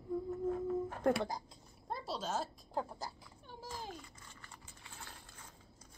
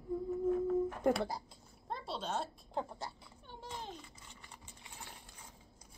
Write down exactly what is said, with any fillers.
Purple duck. Purple duck? Purple duck. Oh my.